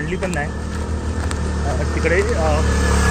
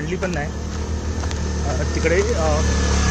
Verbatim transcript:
पण नाही तिकडे